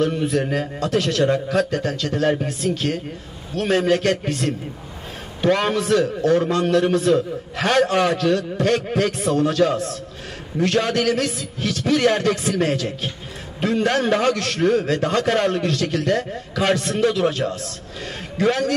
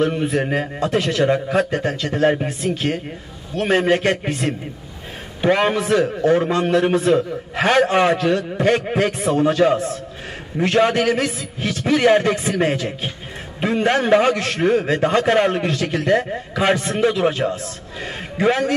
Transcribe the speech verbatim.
üzerine ateş açarak katleden çeteler bilsin ki bu memleket bizim. Doğamızı, ormanlarımızı, her ağacı tek tek savunacağız. Mücadelemiz hiçbir yerde eksilmeyecek. Dünden daha güçlü ve daha kararlı bir şekilde karşısında duracağız. Güvenli